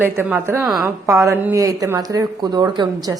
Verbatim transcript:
అయితే మాత్రం పాలన్నీ అయితే మాత్రం ఎక్కువ దోడకే ఉంచేస్తాను.